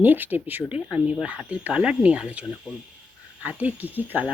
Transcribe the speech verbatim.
Next এপিসোডে আমি এবার হাতের কালার নিয়ে আলোচনা করব। হাতের কী কী কালার